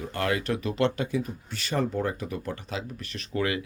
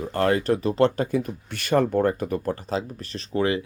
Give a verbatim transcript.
আর এটা দোপাট্টা কিন্তু বিশাল বড় একটা দোপাট্টা থাকবে, বিশেষ করে